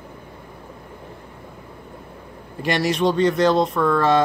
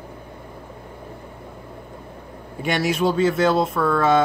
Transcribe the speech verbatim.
Again, these will be available for uh,